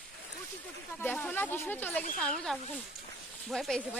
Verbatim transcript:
দেখো না কিসে চলে গেছে, আমি যাবো ভয় পেয়েছে।